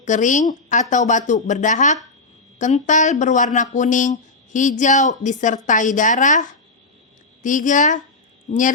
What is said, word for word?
kering atau batuk berdahak, kental berwarna kuning, hijau disertai darah. tiga. Nyeri